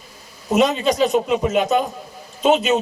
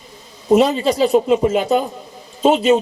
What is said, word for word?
पुन्हा विकासाला स्वप्न पडलं. आता तो देव